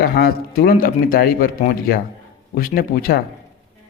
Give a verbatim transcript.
का हाथ तुरंत अपनी ताड़ी पर पहुंच गया। उसने पूछा,